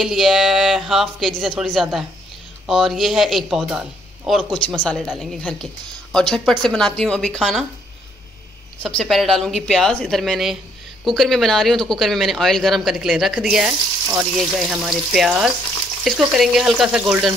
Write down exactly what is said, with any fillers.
लिए हाफ के जी से थोड़ी ज़्यादा है, और ये है एक पाव दाल, और कुछ मसाले डालेंगे घर के। और झटपट से बनाती हूँ अभी खाना। सबसे पहले डालूँगी प्याज। इधर मैंने कुकर में बना रही हूँ तो कुकर में मैंने ऑयल गरम करने के लिए रख दिया है, और ये गए हमारे प्याज। इसको करेंगे हल्का सा गोल्डन